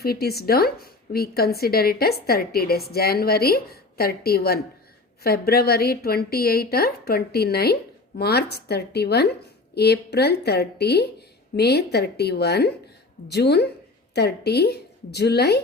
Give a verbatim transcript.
it is down, we consider it as thirty days. January thirty-one, February twenty-eight or twenty-nine, March thirty-one, April thirty, May thirty-one, June thirty, July